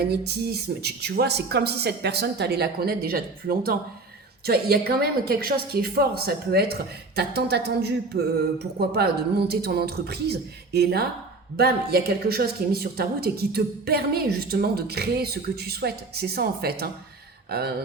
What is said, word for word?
magnétisme, tu, tu vois, c'est comme si cette personne, tu allais la connaître déjà depuis longtemps. Tu vois, il y a quand même quelque chose qui est fort. Ça peut être, t'as tant attendu, euh, pourquoi pas, de monter ton entreprise, et là, bam, il y a quelque chose qui est mis sur ta route et qui te permet justement de créer ce que tu souhaites. C'est ça en fait, hein. Euh,